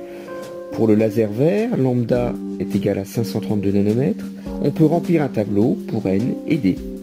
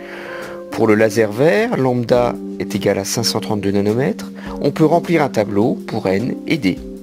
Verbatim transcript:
Pour le laser vert, lambda est égal à cinq cent trente-deux nanomètres. On peut remplir un tableau pour N et D.